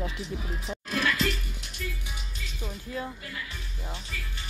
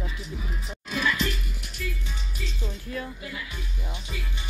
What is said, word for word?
Da steht die Polizei. So, und hier, ja.